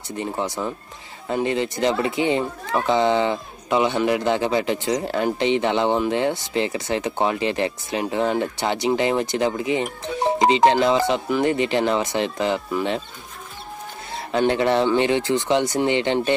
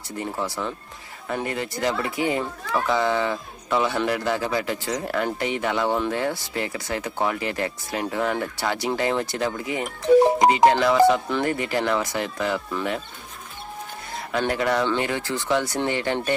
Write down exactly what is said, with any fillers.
దీనికోసం. అండ్ ఇది వచ్చేటప్పటికి ఒక ట్వెల్వ్ హండ్రెడ్ దాకా పెట్టచ్చు. అంటే ఇది ఎలా ఉంది, స్పీకర్స్ అయితే క్వాలిటీ అయితే ఎక్సలెంట్. అండ్ ఛార్జింగ్ టైం వచ్చేటప్పటికి ఇది టెన్ అవర్స్ అవుతుంది, ఇది టెన్ అవర్స్ అయితే అవుతుంది. అండ్ ఇక్కడ మీరు చూసుకోవాల్సింది ఏంటంటే